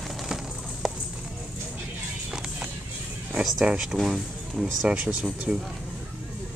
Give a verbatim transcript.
I stashed one. I'm gonna stash this one too.